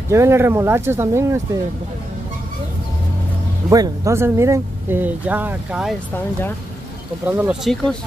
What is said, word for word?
Llévenle remolachos también, este. Bueno, entonces miren, eh, ya acá están ya comprando los chicos.